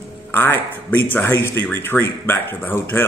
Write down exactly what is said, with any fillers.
Ike beats a hasty retreat back to the hotel.